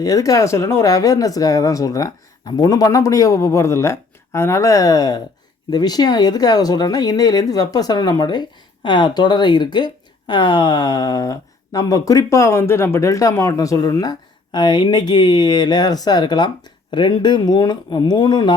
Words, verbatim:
எதுக்காக சொல்கிறேன்னா ஒரு அவேர்னஸுக்காக தான் சொல்கிறேன். நம்ம ஒன்றும் பண்ண முடிய போகிறதில்ல. அதனால் இந்த விஷயம் எதுக்காக சொல்கிறேன்னா இன்னையிலேருந்து வெப்பசலன மழை தொடர இருக்குது. நம்ம குறிப்பாக வந்து நம்ம டெல்டா மாவட்டம் சொல்கிறோன்னா இன்றைக்கி லேசாக இருக்கலாம். ரெண்டு மூணு மூணு